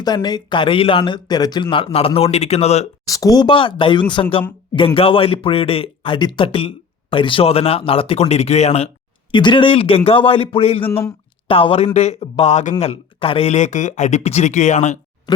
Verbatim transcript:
തന്നെ കരയിലാണ് തെരച്ചിൽ നടന്നുകൊണ്ടിരിക്കുന്നത്. സ്കൂബ ഡൈവിംഗ് സംഘം ഗംഗാവാലി പുഴയുടെ അടിത്തട്ടിൽ പരിശോധന നടത്തിക്കൊണ്ടിരിക്കുകയാണ്. ഇതിനിടയിൽ ഗംഗാവാലി പുഴയിൽ നിന്നും ടവറിന്റെ ഭാഗങ്ങൾ കരയിലേക്ക് അടുപ്പിച്ചിരിക്കുകയാണ്.